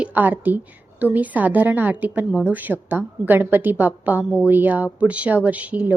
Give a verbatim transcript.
आरती तुम्ही साधारण आरती पण म्हणू शकता. गणपती बाप्पा मोरया, पुढच्या वर्षी